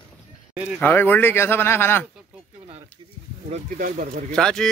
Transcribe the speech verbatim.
हाँ भाई गोल्डी कैसा बना है खाना? उड़द की दाल भर भर के चाची।